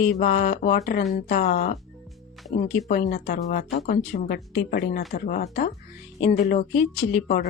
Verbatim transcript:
ఈ బా వాటర్ అంతా ఇంకిపోయిన తర్వాత కొంచెం గట్టి పడిన తర్వాత ఇందులోకి చిల్లీ పౌడర్